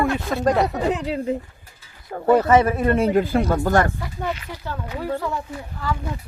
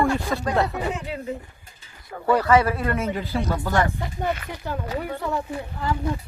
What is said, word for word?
Uyu sırtında. Koy kayber ürünü indirsin bular. Saklayıp sırttan uyu salatını alınır.